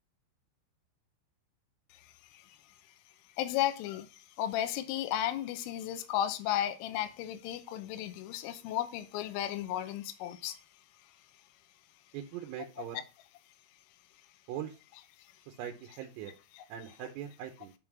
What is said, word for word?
Exactly. Obesity and diseases caused by inactivity could be reduced if more people were involved in sports. It would make our whole society healthier and happier, I think.